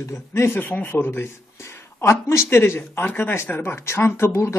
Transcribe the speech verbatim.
Neyse son sorudayız. altmış derece. Arkadaşlar bak çanta burada.